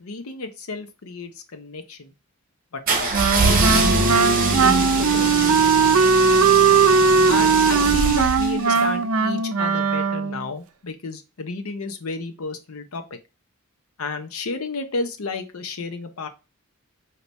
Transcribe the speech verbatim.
Reading itself creates connection, but understanding it builds intimacy. And I feel that we understand each other better now because reading is very personal topic and sharing it is like uh, sharing a partner.